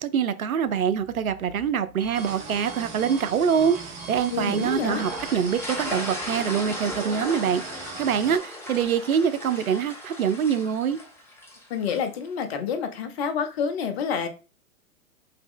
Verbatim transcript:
Tất nhiên là có rồi bạn, họ có thể gặp là rắn độc này ha, bọ cạp hoặc là linh cẩu luôn. Để an Ghê toàn dữ á, thì họ vậy? học cách nhận biết dấu vết động vật ha, rồi luôn đi theo trong nhóm này bạn. Các bạn á, thì điều gì khiến cho cái công việc này nó hấp hấp dẫn với nhiều người? Mình nghĩ là chính là cảm giác mà khám phá quá khứ nè, với lại là